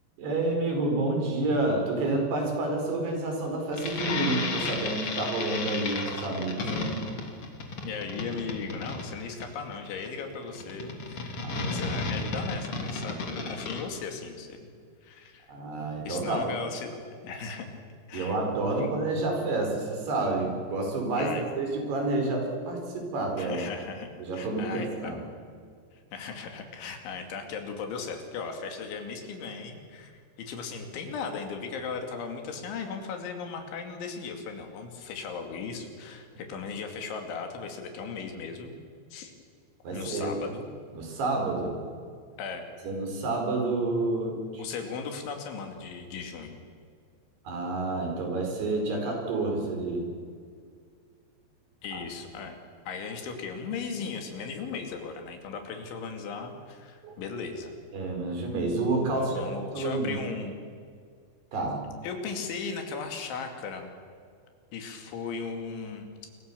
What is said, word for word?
E aí, amigo, bom dia. Tô querendo participar dessa organização da festa junina que eu tô sabendo que tá rolando aí entre os amigos, hein? E aí, amigo? Não, você nem escapa não, já ia ligar pra você. Você vai me ajudar nessa, né? Sabe? Eu confio em você, assim, você. Ah, então Isso tá não, cara, bom. você. E eu adoro planejar festa, você sabe. Gosto mais às vezes de planejar do que participar dela. Eu já tô me Ah, então. pensando. Ah, então aqui a dupla deu certo, porque ó, a festa já é mês que vem, hein? E tipo assim, não tem nada ainda. Eu vi que a galera tava muito assim, ai, vamos fazer, vamos marcar e não decidiu. Eu falei, não, vamos fechar logo isso. Porque pelo menos já fechou a data, vai ser daqui a um mês mesmo, Vai no ser sábado. no sábado? Vai É, ser no sábado. o segundo final de semana de, de junho. Ah, então vai ser dia quatorze ali. Isso, é. Aí a gente tem o quê? Um mesinho, assim, menos de um mês agora, né? Então dá pra gente organizar, beleza. É, menos de um mês. O local você já Vamos, deixa pensou eu abrir em. um. Tá. Eu pensei naquela chácara e foi um.